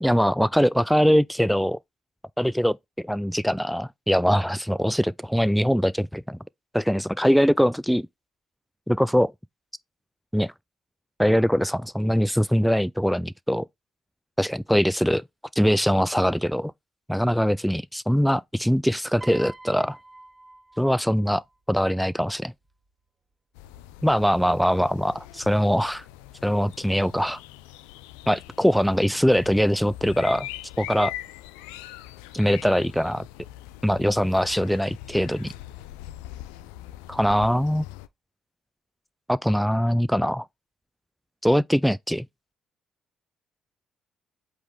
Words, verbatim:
いや、まあ、わかる、わかるけど、わかるけどって感じかな。いや、まあ、その、ウォシュレット、ほんまに日本だけって感じ。確かにその海外旅行の時、それこそ、ね、海外旅行でそそんなに進んでないところに行くと、確かにトイレするモチベーションは下がるけど、なかなか別に、そんないちにちふつか程度だったら、それはそんなこだわりないかもしれん。まあまあまあまあまあまあ、それも、それも決めようか。まあ、候補はなんかいつつぐらいとりあえず絞ってるから、そこから決めれたらいいかなって。まあ予算の足を出ない程度に。かなあと何かな。どうやっていくんやっけ。